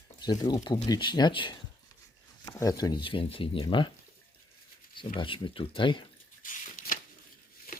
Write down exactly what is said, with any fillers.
żeby upubliczniać, ale tu nic więcej nie ma. Zobaczmy tutaj.